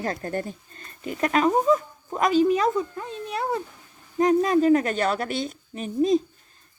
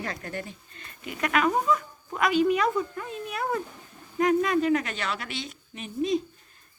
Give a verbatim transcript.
thật rồi đây này chị cắt áoพวกเอาอีเมียวฝึกเอาอีเมียวฝึกนั่นนั่นเจ้าหน้าก็หยอกกันอีกนี่นี่